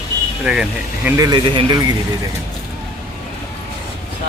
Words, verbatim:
দেখেন হ্যান্ডেল, এই যে হ্যান্ডেল গিরি দেখেন